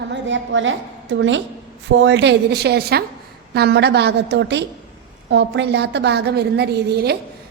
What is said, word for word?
നമ്മൾ ഇതേപോലെ തുണി ഫോൾഡ് ചെയ്തതിന് ശേഷം നമ്മുടെ ഭാഗത്തോട്ട് ഓപ്പൺ ഇല്ലാത്ത ഭാഗം വരുന്ന രീതിയിൽ